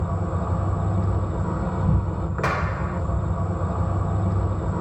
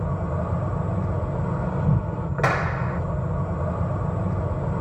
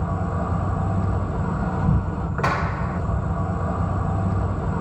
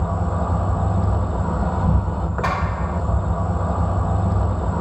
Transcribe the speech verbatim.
(no speech)